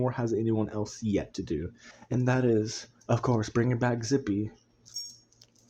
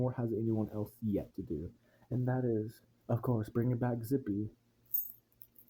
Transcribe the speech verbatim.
nor has anyone else yet to do. And that is, of course, bringing back Zippy.